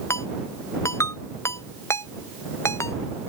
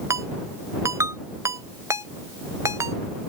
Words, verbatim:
(no speech)